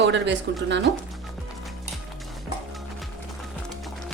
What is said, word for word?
Powder వేసుకుంటున్నాను.